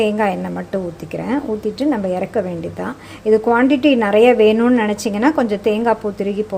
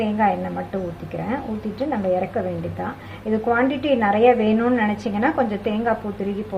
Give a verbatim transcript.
தேங்காய் எண்ணெய் மட்டும் ஊற்றிக்கிறேன். ஊற்றிட்டு நம்ம இறக்க வேண்டியதான். இது குவான்டிட்டி நிறைய வேணும்னு நினச்சிங்கன்னா கொஞ்சம் தேங்காய் பூ திருகி போ